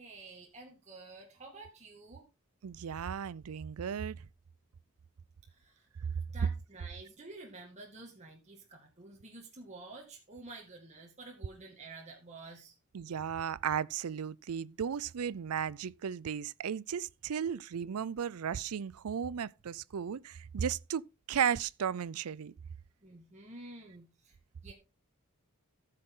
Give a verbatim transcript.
Hey, I'm good. How about you? Yeah, I'm doing good. That's nice. Do you remember those nineties cartoons we used to watch? Oh my goodness, what a golden era that was. Yeah, absolutely. Those were magical days. I just still remember rushing home after school just to catch Tom and Jerry. Mm-hmm. Yeah,